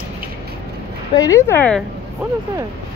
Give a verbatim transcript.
Wait, these are, what is that?